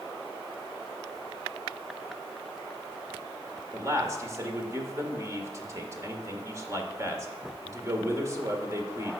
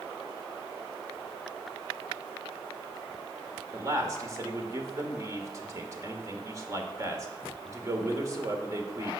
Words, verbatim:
At last he said he would give them leave to take to anything each liked best, and to go whithersoever they pleased.